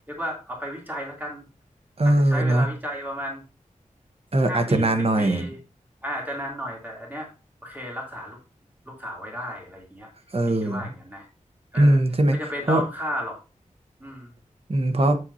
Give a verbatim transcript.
เรียกว่าเอาไปวิจัยแล้วกันเอออาจจะใช้เวเนาะลาวิจัยประมาณเอออาจจะห้าปีนานหน่อยสิบปีอาจจะนานหน่อยแต่อันเนี้ยโอเครักษาลูกลูกสาวไว้ได้อะไรอย่างเงี้ยเอพี่คิดอว่าอย่างนั้นนะเออือมใช่ไหมไม่จำเป็นเพราะต้องฆ่าหรอกอืมอืมเพราะ